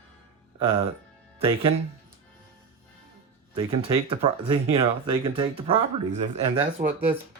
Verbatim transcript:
uh, they can they can take the pro- they, you know they can take the properties, and that's what this